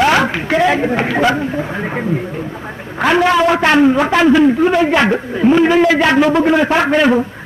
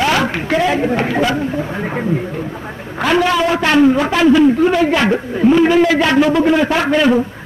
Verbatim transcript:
xam nga waxtaan waxtaan seen lu may jàdd mun dañ lay jàdd loo bëgg la ne sarax beneen ko